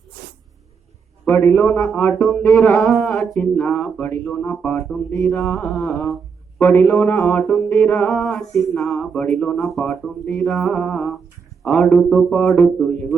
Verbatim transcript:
బడిలోన ఆటుందిరా చిన్న బడిలోన పాటుందిరా, బడిలోన ఆటుందిరా చిన్న బడిలోన పాటుందిరా, ఆడుతూ పాడుతూ